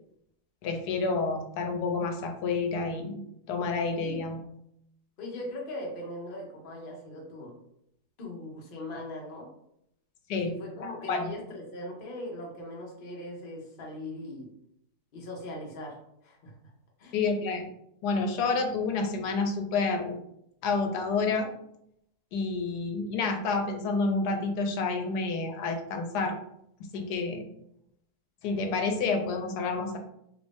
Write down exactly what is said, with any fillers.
Prefiero estar un poco más afuera y tomar aire, digamos. Pues yo creo que dependiendo de cómo haya sido tu, tu semana, ¿no? Si Sí, fue tal como que muy cual. estresante, lo que menos quieres es salir y, y socializar. Sí, re. Bueno, yo ahora tuve una semana súper agotadora y, y nada, estaba pensando en un ratito ya irme a descansar. Así que, si te parece, podemos hablar más